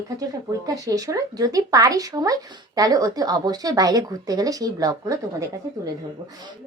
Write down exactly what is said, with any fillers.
পরীক্ষা চলছে, পরীক্ষা শেষ হলো যদি পারি সময় তাহলে ওতে অবশ্যই বাইরে ঘুরতে গেলে সেই ব্লগগুলো তোমাদের কাছে তুলে ধরবো।